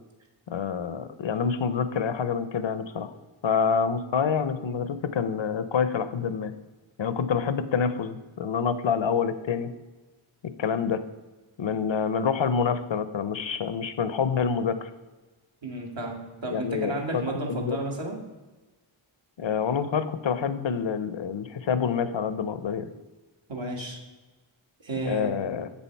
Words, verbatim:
آه، يعني مش متذكر أي حاجة من كده يعني بصراحة. فمستواي يعني في المدرسة كان كويس إلى حد ما. يعني كنت بحب التنافس، إن أنا أطلع الأول التاني، الكلام ده من من روح المنافسة مثلا، مش مش من حب المذاكرة. امم فاهم. طب انت كان يعني عندك فترة مادة مفضلة ال- مثلا؟ آه، وأنا صغير كنت بحب ال- ال- الحساب والماس على قد ما أقدر يعني. طب عايش. إيه؟ آه،